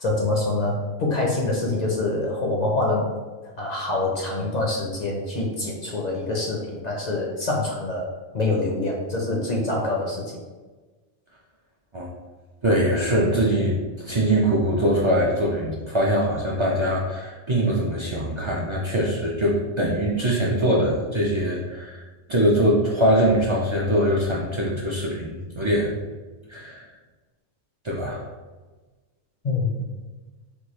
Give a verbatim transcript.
这怎么说呢？不开心的事情就是我们花了呃好长一段时间去剪出了一个视频，但是上传了没有流量，这是最糟糕的事情。嗯，对，也是自己辛辛苦苦做出来的作品，发现好像大家并不怎么喜欢看，那确实就等于之前做的这些，这个做花这么长时间做的这个产这个这个视频有点，对吧？嗯。